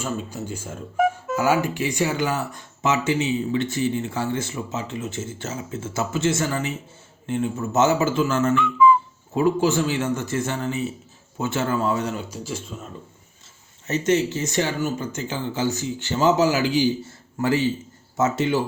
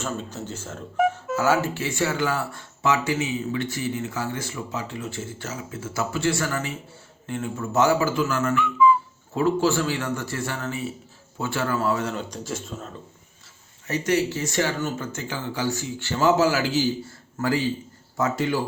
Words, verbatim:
వ్యక్తం చేశారు. అలాంటి కేసీఆర్ల పార్టీని విడిచి నేను కాంగ్రెస్లో పార్టీలో చేరి చాలా పెద్ద తప్పు చేశానని, నేను ఇప్పుడు బాధపడుతున్నానని, కొడుకు కోసం ఇదంతా చేశానని పోచారం ఆవేదన వ్యక్తం చేస్తున్నాడు. అయితే కేసీఆర్ను ప్రత్యేకంగా కలిసి క్షమాపణలు అడిగి మరి పార్టీలో